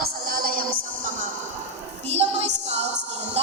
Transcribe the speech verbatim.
sa lalayang isang pangako. Bilang mga Scouts, inanda